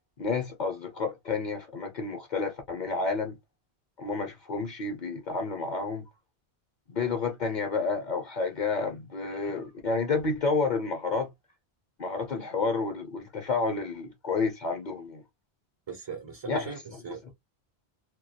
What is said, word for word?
ناس أصدقاء تانية في أماكن مختلفة من العالم، هما ما يشوفهمش بيتعاملوا معاهم بلغات تانية بقى أو حاجة ب... يعني ده بيطور المهارات، مهارات الحوار وال- والتفاعل الكويس عندهم يعني. بس بس انا يعني شايف،